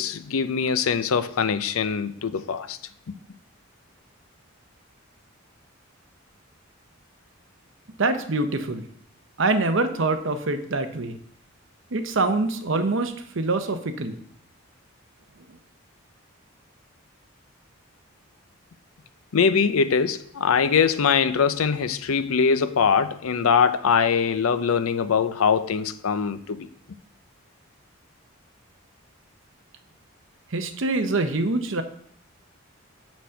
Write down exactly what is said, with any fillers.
give me a sense of connection to the past. That's beautiful. I never thought of it that way. It sounds almost philosophical. Maybe it is. I guess my interest in history plays a part in that. I love learning about how things come to be. History is a huge ra-